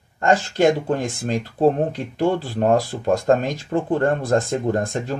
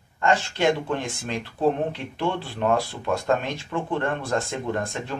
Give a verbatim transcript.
Acho que é do conhecimento comum que todos nós, supostamente, procuramos a segurança de